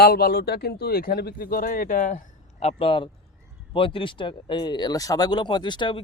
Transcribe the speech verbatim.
লাল বালুটা কিন্তু এখানে বিক্রি করে এটা আপনার পঁয়ত্রিশ টাকা, সাদাগুলো পঁয়ত্রিশ টাকা